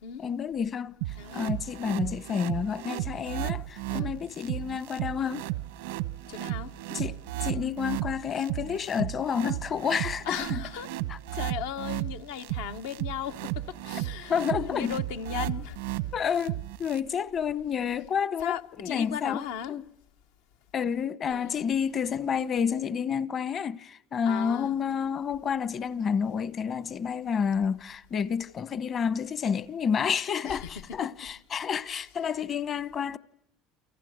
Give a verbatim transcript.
Em biết gì không? Ờ, chị bảo là chị phải ờ, gọi ngay cho em á. Hôm nay biết chị đi ngang qua đâu không? Chỗ nào? Chị chị đi ngang qua cái em Village ở chỗ Hoàng Văn Thụ á. Trời ơi, những ngày tháng bên nhau như đôi tình nhân. Ừ, người chết luôn, nhớ quá đúng Sao? không? Chị đi Này qua đó sao? hả? Ừ, à, chị đi từ sân bay về xong chị đi ngang qua á. Ờ, À, hôm ờ, hôm qua là chị đang ở Hà Nội, thế là chị bay vào để vì cũng phải đi làm chứ chứ chả nhẽ cũng nghỉ mãi. Thế là chị đi ngang qua